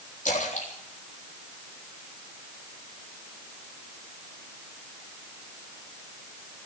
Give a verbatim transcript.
(no speech)